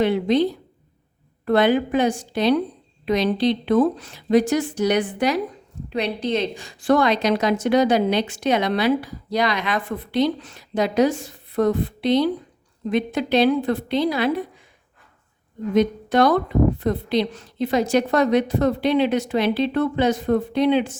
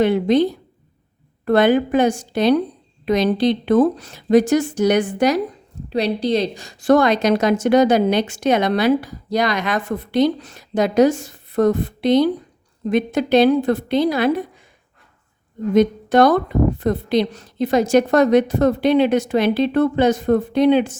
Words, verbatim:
will be twelve plus ten, twenty-two, which is less than twenty-eight. So I can consider the next element. Yeah, I have fifteen. That is fifteen with ten, fifteen and without fifteen. If I check for with fifteen, it is twenty-two plus fifteen, it's